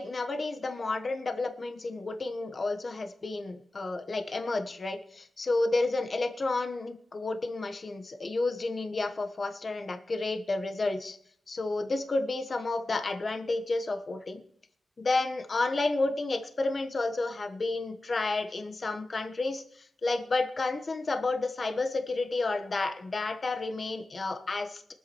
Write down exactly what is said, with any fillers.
nowadays the modern developments in voting also has been uh, like emerged, right? So there is an electronic voting machines used in India for faster and accurate uh, results. So this could be some of the advantages of voting. Then online voting experiments also have been tried in some countries, like, but concerns about the cybersecurity or that data remain uh, as